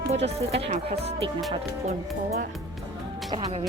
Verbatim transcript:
โบจะซื้อกระถางพลาสติกนะคะทุกคนเพราะว่ากระถางแบบ